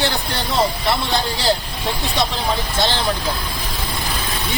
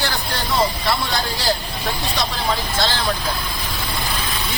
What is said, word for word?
ರಸ್ತೆಯನ್ನು ಕಾಮಗಾರಿಗೆ ಶಂಕುಸ್ಥಾಪನೆ ಮಾಡಿ ಚಾಲನೆ ಮಾಡಿದ್ದಾರೆ.